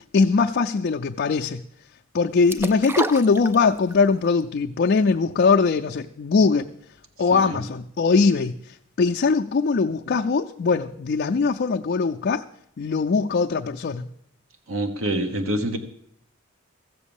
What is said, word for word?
Es más fácil de lo que parece. Porque imagínate cuando vos vas a comprar un producto y ponés en el buscador de, no sé, Google o Sí. Amazon o eBay, pensalo cómo lo buscás vos. Bueno, de la misma forma que vos lo buscás, lo busca otra persona. Ok, entonces